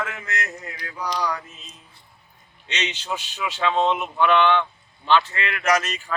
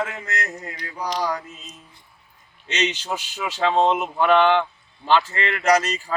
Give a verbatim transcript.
মেহেরবানি। এই শস্য শ্যামল ভরা মাঠের ডালি